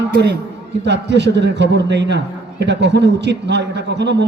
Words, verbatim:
করি কিন্তু আত্মীয় স্বজনের খবর নেই না, এটা কখনো উচিত নয়, এটা কখনো